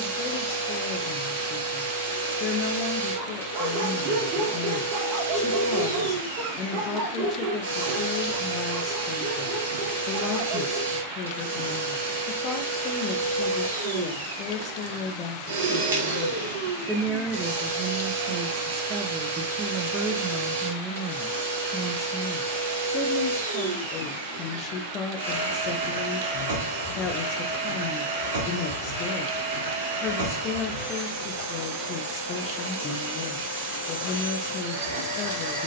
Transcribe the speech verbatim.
very scared in the city. There are no longer ships winding in the air. She paused, and her heart pictured the preferred mass graver, the likeness of her written name. The thought started to recoil towards the way back to the road. The narrative of Henry Smead's discovery became a bird-haunting memory once more. Sydney's heart ached when she thought of the separation that was to come the next day. Her despair forced its way to expression in words, but Henry Smead's discovery